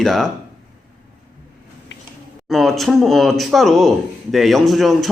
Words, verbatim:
어, 첨, 어, 추가로 네, 영수증